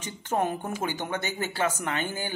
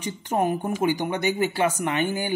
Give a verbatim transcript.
চিত্র অঙ্কন করি তোমরা দেখবে ক্লাস নাইনে